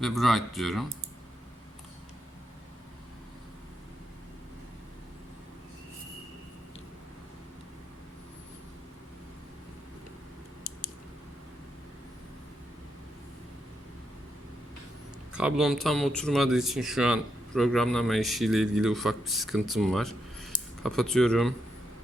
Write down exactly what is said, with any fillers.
Ve bright diyorum. Kablom tam oturmadığı için şu an programlama işiyle ilgili ufak bir sıkıntım var. Kapatıyorum.